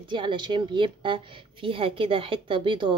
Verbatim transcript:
دي علشان بيبقى فيها كده حته بيضه